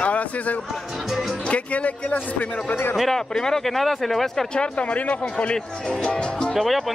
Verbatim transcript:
Ahora sí, ¿qué, qué, le, qué le haces primero? Platícanos. Mira, primero que nada se le va a escarchar tamarindo ajonjolí. Le voy a poner